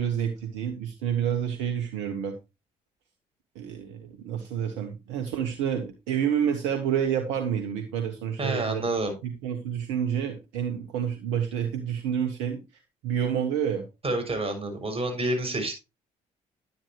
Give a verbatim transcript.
zevkli değil. Üstüne biraz da şey düşünüyorum ben. Ee, nasıl desem. En sonuçta evimi mesela buraya yapar mıydım? Büyük ihtimalle He, sonuçta anladım. bir konusu düşününce en konuş başta düşündüğümüz şey biyom oluyor ya. Tabii tabii anladım. O zaman diğerini seçtim.